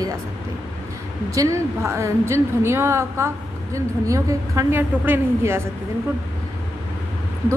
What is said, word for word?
जा सकते, जिन जिन ध्वनियों का जिन ध्वनियों के खंड या टुकड़े नहीं किए जा सकते, जिनको